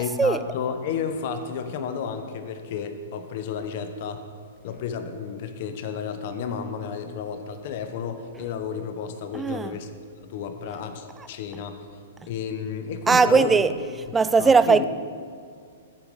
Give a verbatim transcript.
Sì. Esatto, e io infatti li ho chiamato anche perché ho preso la ricetta, l'ho presa per- perché c'era in realtà mia mamma mi aveva detto una volta al telefono e io l'avevo riproposta quel giorno Ah. che sei stata tu a, pra- a cena. E, e quindi Ah, l'avevo quindi, ma stasera fai... fatta.